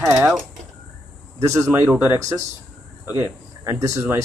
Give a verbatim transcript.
have, this is my rotor axis, okay, and this is my